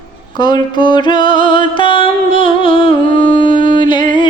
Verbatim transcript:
কর্পূর তাম্বুলে